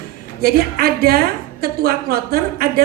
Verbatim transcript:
Jadi ada ketua kloter, ada